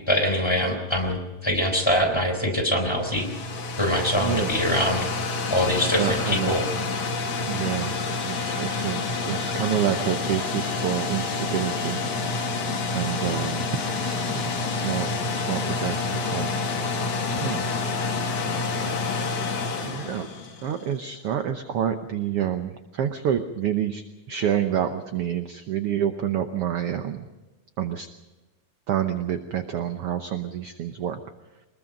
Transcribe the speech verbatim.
But anyway, I'm, I'm against that. I think it's unhealthy for my son to be around all these different people. Yeah, it's, it's kind of like a basis for instability and uh, more, more protective. Yeah, that is that is quite the. Um, thanks for really sharing that with me. It's really opened up my um, understanding a bit better on how some of these things work.